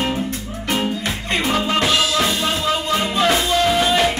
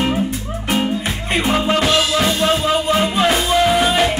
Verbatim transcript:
Hey, whoa, whoa, whoa, whoa, whoa, whoa, whoa, whoa.